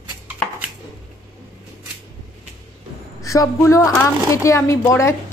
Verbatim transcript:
সবগুলো আম কেটে আমি বড়